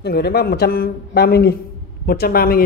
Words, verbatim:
người đấy bắt một trăm ba mươi nghìn, một trăm ba mươi nghìn.